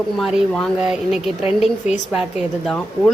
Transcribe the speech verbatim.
குமாரி வாங்க, இன்னைக்கு trending face pack இதுதான்.